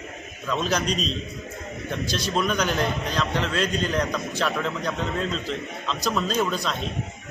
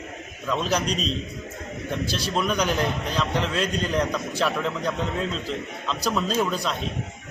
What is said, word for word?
राहुल गांधींनी त्यांच्याशी बोलणं झालेलं आहे, त्यांनी आपल्याला वेळ दिलेला आहे. आता पुढच्या आठवड्यामध्ये आपल्याला वेळ मिळतो आहे. आमचं म्हणणं एवढंच आहे